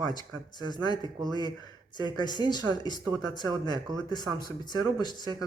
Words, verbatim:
Пачка, це, знаєте, коли це якась інша істота, це одне. Коли ти сам собі це робиш, це як